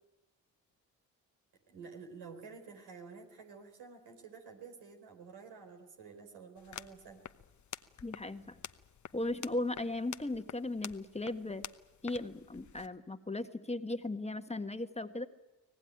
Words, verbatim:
ل- لو كانت الحيوانات حاجة وحشة ما كانش دخل بيها سيدنا أبو هريرة على رسول الله صلى الله عليه وسلم. دي حقيقة فعلا. ومش م- يعني ممكن نتكلم ان الكلاب في آه، مقولات كتير ليها ان هي مثلا نجسة وكده،